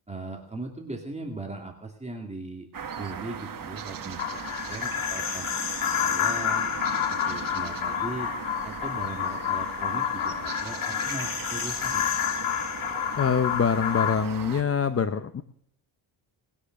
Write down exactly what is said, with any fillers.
Eee, kamu tuh biasanya barang apa sih yang dibeli gitu ya saat menuju weekend? Apakah pakaian, seperti sandal tadi, atau barang-barang elektronik juga ada, atau malah keseluruhan nih? Eee, barang-barangnya ber